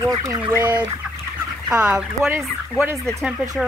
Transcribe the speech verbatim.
working with uh, what is what is the temperature